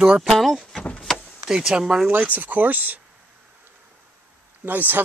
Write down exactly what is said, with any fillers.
Door panel, daytime running lights, of course. Nice heavy